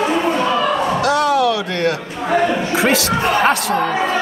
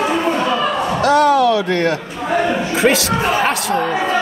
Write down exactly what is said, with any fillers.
Oh dear. Chris Castle.